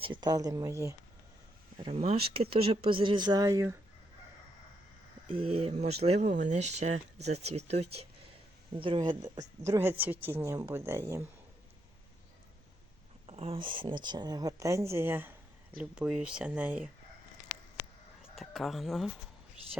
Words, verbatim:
Цвітали мої ромашки, теж позрізаю. І, можливо, вони ще зацвітуть. Друге, друге цвітіння буде їм. Ось гортензія, любуюся нею. Така, ну, ще